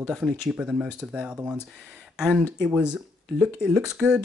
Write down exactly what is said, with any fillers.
definitely cheaper than most of their other ones. And it was look it looks good,